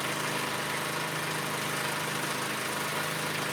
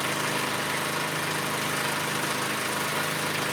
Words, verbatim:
(no speech)